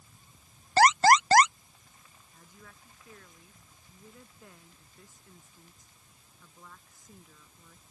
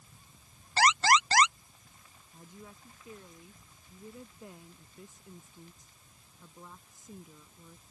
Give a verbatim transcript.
Had you acted fairly, you would have been, at this instant, a black cinder or a